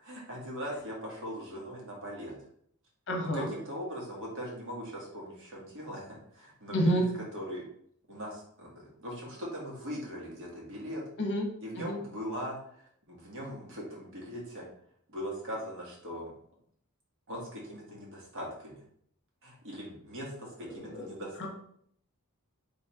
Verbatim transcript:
Один раз я пошел с женой на балет. Ага. Каким-то образом, вот даже не могу щас вспомнить, в чём дело, но билет, Мгм. который у нас, э, в общем, что-то мы выиграли где-то билет, Мгм. и в нём Мгм. была в нём, в этом билете было сказано, что он с какими-то недостатками или место с какими-то недоста